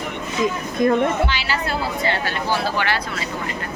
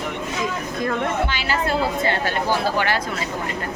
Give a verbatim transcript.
কি হলো? মাইনাসে হচ্ছে না, তাহলে বন্ধ করা আছে মনে হয় তোমার এটা।